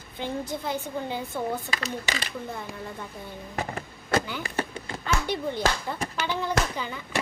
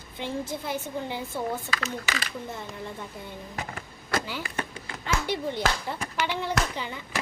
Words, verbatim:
French fries കൊണ്ടുപോയി സോസൊക്കെ മുക്കിക്കൊണ്ടുപോകാനുള്ളതൊക്കെ ഞാൻ അടിപൊളിയാട്ടോ. പടങ്ങളൊക്കെ കാണാൻ